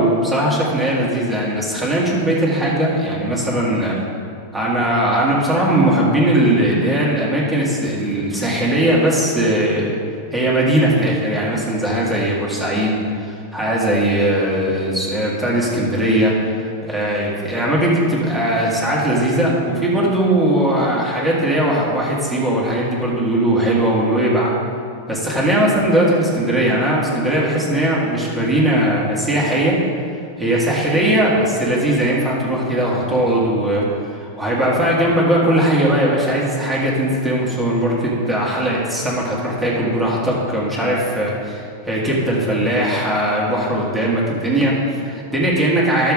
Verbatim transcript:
بصراحة شايف إن هي لذيذة يعني، بس خلينا نشوف بقية الحاجة. يعني مثلا أنا أنا بصراحة من محبين ال- اللي هي الأماكن الس- الساحلية، بس آه، هي مدينة في الآخر. يعني مثلا زي حاجة زي بورسعيد، حاجة زي آه، س- بتاع دي اسكندرية. آه، الأماكن دي بتبقى ساعات لذيذة، وفي برضو حاجات اللي هي واحد واحد سيوة والحاجات دي برضو بيقولوا حلوة، ونويبع. بس خلينا مثلا دلوقتي في اسكندرية. يعني أنا في اسكندرية بحس إن هي مش مدينة سياحية، هي ساحلية بس لذيذة، ينفع تروح كده وهتقعد و... وهيبقى فيها جنبك بقى كل حاجة بقى يا باشا. عايز حاجة تنزل تاني من السوبر ماركت، حلقة السمك هتروح تاكل براحتك، مش عارف، آه، كبدة الفلاح، آه، البحر قدامك، الدنيا الدنيا كأنك